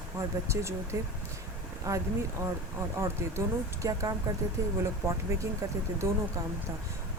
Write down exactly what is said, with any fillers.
और बच्चे जो थे, आदमी और और औरतें दोनों क्या काम करते थे, वो लोग पॉट मेकिंग करते थे, दोनों काम था।